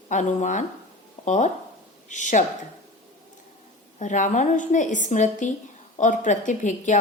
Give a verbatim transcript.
अनुमान और शब्द। रामानुज ने स्मृति और प्रतिभिज्ञा